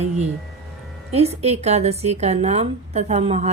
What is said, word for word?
इस एकादशी का नाम तथा महत्व